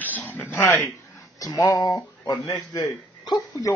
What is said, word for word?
tonight, tomorrow, or the next day. Cook for your